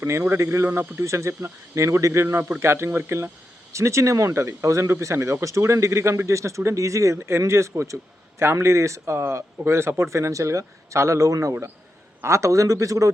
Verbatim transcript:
నేను కూడా డిగ్రీలో ఉన్నప్పుడు ట్యూషన్ చెప్పిన, నేను కూడా డిగ్రీలో ఉన్నప్పుడు క్యాటరింగ్ వర్క్ వెళ్ళిన. చిన్న చిన్న అమౌంట్ అది, థౌసండ్ రూపీస్ అనేది. ఒక స్టూడెంట్ డిగ్రీ కంప్లీట్ చేసిన స్టూడెంట్ ఈజీగా ఎర్న్ చేసుకోవచ్చు. ఫ్యామిలీ ఒకవేళ సపోర్ట్ ఫైనాన్షియల్గా చాలా లో ఉన్నా కూడా ఆ థౌసండ్ రూపీస్ కూడా